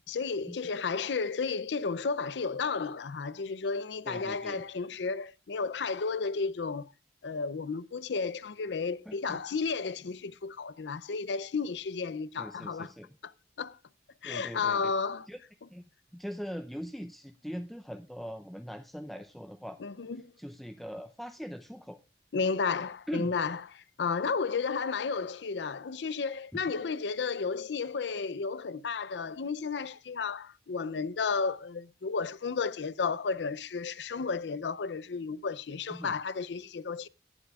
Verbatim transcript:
所以就是还是，所以这种说法是有道理的哈，就是说，因为大家在平时没有太多的这种，呃，我们姑且称之为比较激烈的情绪出口，对吧？所以在虚拟世界里找到了。是是是对对对对，就就是游戏其其实对很多我们男生来说的话，嗯哼，就是一个发泄的出口。明白明白。啊，那我觉得还蛮有趣的，就是那你会觉得游戏会有很大的，因为现在实际上我们的呃，如果是工作节奏，或者是是生活节奏，或者是如果学生吧，他的学习节奏其实